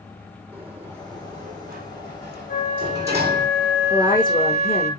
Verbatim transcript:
Her eyes were on him.